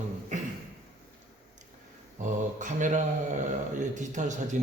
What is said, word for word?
어, 카메라의 디지털 사진